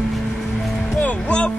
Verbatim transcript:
Whoa, whoa!